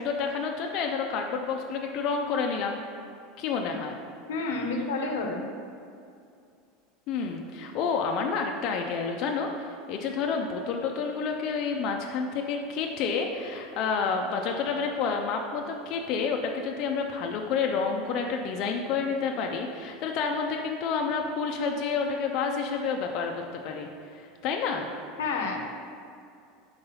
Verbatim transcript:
সুন্দর দেখানোর জন্য এই ধরো কার্ডবোর্ড বক্সগুলোকে একটু রং করে নিলাম, কি মনে হয়? হুম বেশ ভালোই হবে। হুম ও আমার না একটা আইডিয়া এলো জানো, এই যে ধরো বোতল টোতলগুলোকে ওই মাঝখান থেকে কেটে বা যতটা মানে মাপ মতো কেটে ওটাকে যদি আমরা ভালো করে রং করে একটা ডিজাইন করে নিতে পারি, তাহলে তার মধ্যে কিন্তু আমরা ফুল সাজিয়ে ওটাকে বাস হিসেবেও ব্যবহার করতে পারি, তাই না? হ্যাঁ